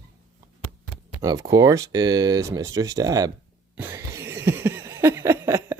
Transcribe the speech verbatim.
of course, is Mister Stab.